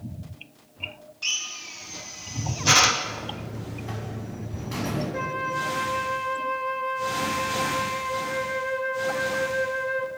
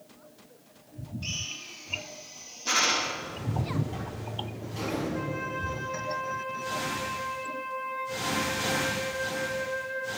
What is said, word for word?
(no speech)